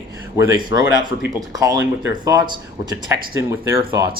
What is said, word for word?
where they throw it out for people to call in with their thoughts or to text in with their thoughts.